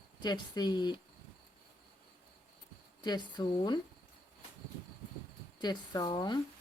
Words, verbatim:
เจ็ดสี่เจ็ดศูนย์เจ็ดสอง